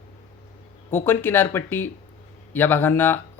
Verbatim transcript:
कोकण किनारपट्टी या भागांना